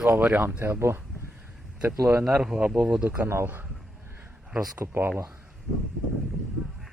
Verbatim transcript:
Два варіанти, або теплоенерго, або водоканал розкопало.